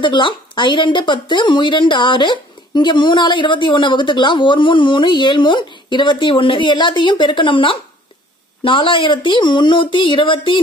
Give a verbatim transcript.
எடுத்துக்கலாம். ஐ ரெண்டு பத்து, மூ ரெண்டு ஆறு, இங்க மூணால இருபத்தி ஒன்னு வகுத்துக்கலாம். ஒரு மூணு மூணு, ஏழு மூணு இருபத்தி ஒன்னு. எல்லாத்தையும் பெருக்கணும்னா நாலாயிரத்தி முன்னூத்தி இருபத்தி